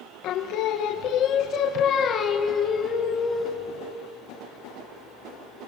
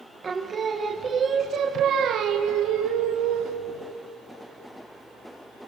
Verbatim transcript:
I'm gonna be so bright.